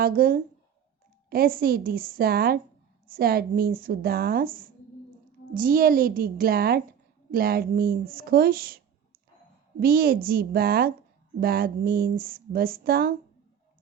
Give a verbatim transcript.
pagal. S A D sad, sad means udas. G L A D glad, glad means khush. B A G bag, bag means basta.